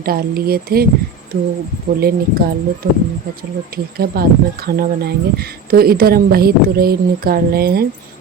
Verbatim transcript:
डाल लिए थे, तो बोले निकाल लो, तो हमने कहा चलो ठीक है बाद में खाना बनाएंगे। तो इधर हम वही तुरई निकाल रहे हैं।